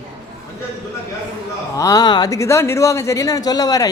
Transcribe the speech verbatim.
ஆ அதுக்கு தான் நிர்வாகம் சரியில்லை நான் சொல்ல வரேன்.